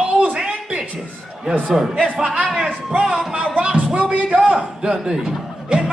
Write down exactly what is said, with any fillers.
hoes and bitches. Yes, sir. As for I am sprung, my rocks will be done. Done, indeed.